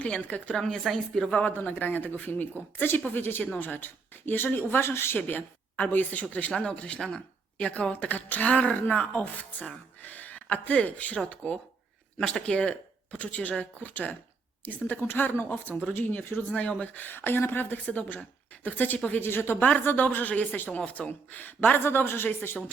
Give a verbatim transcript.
klientkę, która mnie zainspirowała do nagrania tego filmiku. Chcę Ci powiedzieć jedną rzecz. Jeżeli uważasz siebie, albo jesteś określany, określana, jako taka czarna owca, a Ty w środku masz takie poczucie, że kurczę, jestem taką czarną owcą w rodzinie, wśród znajomych, a ja naprawdę chcę dobrze, to chcę Ci powiedzieć, że to bardzo dobrze, że jesteś tą owcą. Bardzo dobrze, że jesteś tą